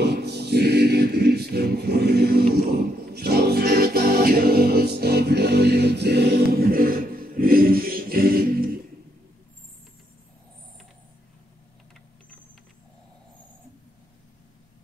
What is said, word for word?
Серебристым крылом, что взлетая, оставляет земле лишь тень.